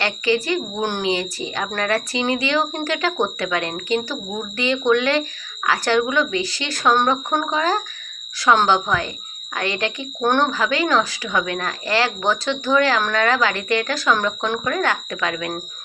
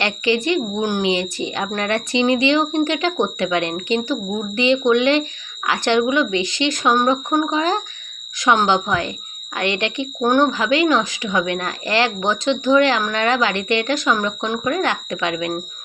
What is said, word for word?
এক কেজি গুড় নিয়েছি। আপনারা চিনি দিয়েও কিন্তু এটা করতে পারেন, কিন্তু গুড় দিয়ে করলে আচারগুলো বেশি সংরক্ষণ করা সম্ভব হয়, আর এটা কি কোনোভাবেই নষ্ট হবে না। এক বছর ধরে আপনারা বাড়িতে এটা সংরক্ষণ করে রাখতে পারবেন।